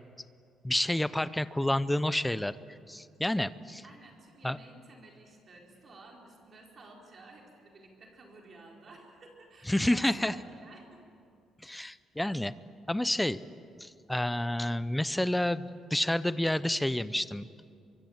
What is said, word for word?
bir şey yaparken kullandığın o şeyler. Yani Aynen, tüm ha, yemeğin temeli işte hani soğan, üstüne salça, hepsini birlikte kavur yağda. Başlıyor yine. yani ama şey eee, mesela dışarıda bir yerde şey yemiştim.